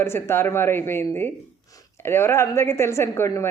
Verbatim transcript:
పరిస్థితి తారుమారైపోయింది. అది ఎవరో అందరికీ తెలుసు అనుకోండి.